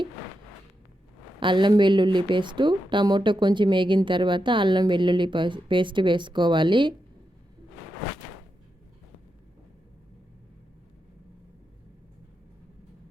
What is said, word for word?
అల్లం వెల్లుల్లి paste, tomato కొంచెం వేగిన తర్వాత అల్లం వెల్లుల్లి పేస్ట్ వేసుకోవాలి.